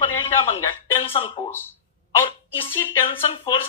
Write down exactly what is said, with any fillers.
पर यहाँ क्या बन गया, टेंशन फोर्स, और इसी टेंशन फोर्स